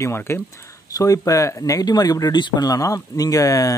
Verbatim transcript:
Negative mark. So இப்போ negative mark எப்படி reduce பண்ணலாம்னா, நீங்கள்